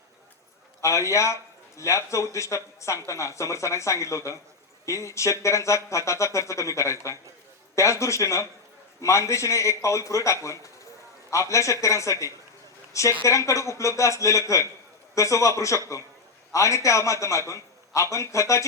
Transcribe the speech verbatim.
या लॅबचं उद्दिष्ट सांगताना समर सरांनी सांगितलं होतं की शेतकऱ्यांचा खताचा खर्च कमी करायचा. त्याच दृष्टीनं मानदेशीने एक पाऊल पुढे टाकून आपल्या शेतकऱ्यांसाठी शेतकऱ्यांकडे उपलब्ध असलेलं खत कसं वापरू शकतो आणि त्या माध्यमातून आपण खताची